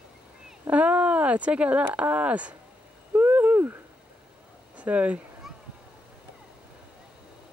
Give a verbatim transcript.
Ah, check out that ass. Woohoo! So